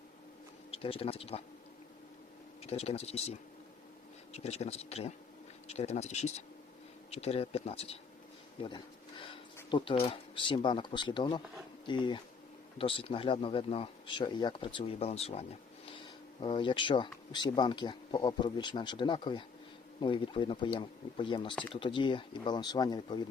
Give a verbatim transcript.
cztery czternaście dwa, cztery czternaście семь, cztery czternaście trzy, cztery тринадцать шість, чотири п'ятнадцять і один. Тут сім банок послідовно і досить наглядно видно, що і як працює балансування. Якщо усі банки по опору більш-менш одинакові, ну і відповідно по ємності, то тоді і балансування відповідно